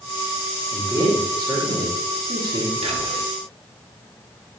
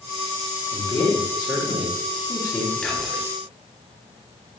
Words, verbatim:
You did, certainly. Thanks, Steve.